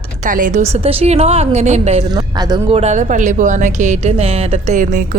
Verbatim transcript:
തലേ ദിവസത്തെ ക്ഷീണവും അങ്ങനെ ഉണ്ടായിരുന്നു. അതും കൂടാതെ പള്ളി പോകാനൊക്കെ ആയിട്ട് നേരത്തെ എഴുന്നേക്കും